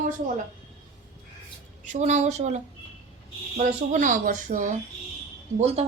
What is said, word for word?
নববর্ষ বলো, শুভ নববর্ষ বলো, বলো শুভ নববর্ষ বলতে